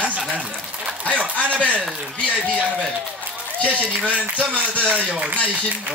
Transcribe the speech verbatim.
男子男子，还有 Annabelle V I P Annabelle， 谢谢你们这么的有耐心。